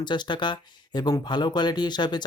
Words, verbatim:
পঞ্চাশ টাকা এবং ভালো কোয়ালিটি হিসাবে